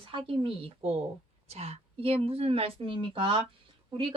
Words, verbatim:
사귐이 있고. 자, 이게 무슨 말씀입니까? 우리가